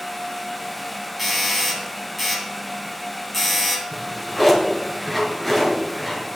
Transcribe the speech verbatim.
(no speech)